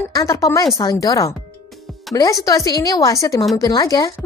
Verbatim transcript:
antar pemain saling dorong. Melihat situasi ini, wasit yang memimpin laga